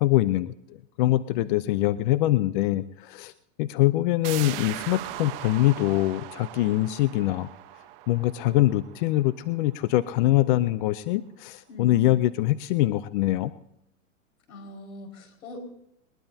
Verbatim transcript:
하고 있는 것들 그런 것들에 대해서 이야기를 해 봤는데 이게 결국에는 이 스마트폰 범위도 자기 인식이나 뭔가 작은 루틴으로 충분히 조절 가능하다는 것이 오늘 음. 이야기의 좀 핵심인 것 같네요. 아 어